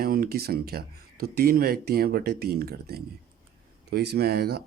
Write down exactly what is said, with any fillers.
उनकी संख्या, तो तीन व्यक्ति हैं बटे तीन कर देंगे, तो इसमें आएगा